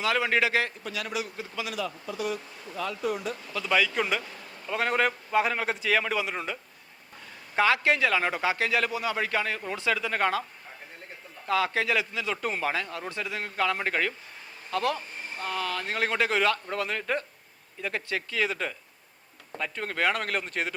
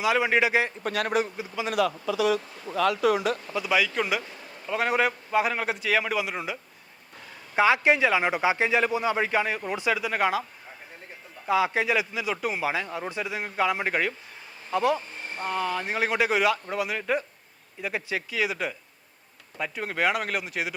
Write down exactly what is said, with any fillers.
നാല് വണ്ടിയുടെ ഒക്കെ ഇപ്പം ഞാനിവിടെ നിൽക്കുമ്പോൾ തന്നെ ഇതാ ഇപ്പുറത്ത് ഒരു ആൾട്ടോ ഉണ്ട്, അപ്പുറത്ത് ബൈക്കുണ്ട്. അപ്പോൾ അങ്ങനെ കുറേ വാഹനങ്ങളൊക്കെ ഇത് ചെയ്യാൻ വേണ്ടി വന്നിട്ടുണ്ട്. കാക്കേഞ്ചാലാണ് കേട്ടോ. കാക്കേഞ്ചാൽ പോകുന്ന വഴിക്കാണ്, റോഡ് സൈഡിൽ തന്നെ കാണാം. കാക്കേഞ്ചാൽ എത്തുന്നതിന് തൊട്ട് മുമ്പാണ്. ആ റോഡ് സൈഡിൽ നിങ്ങൾക്ക് കാണാൻ വേണ്ടി കഴിയും. അപ്പോൾ നിങ്ങൾ ഇങ്ങോട്ടേക്ക് വരിക. ഇവിടെ വന്നിട്ട് ഇതൊക്കെ ചെക്ക് ചെയ്തിട്ട് പറ്റുമെങ്കിൽ വേണമെങ്കിൽ ഒന്ന് ചെയ്തിട്ട്